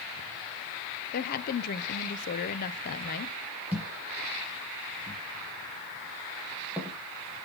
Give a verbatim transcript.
There had been drinking and disorder enough that night.